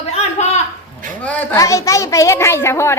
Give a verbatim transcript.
ไปอ้อนพ่อเอ้ยตายตายไปเฮ็ดให้ซะพ่อ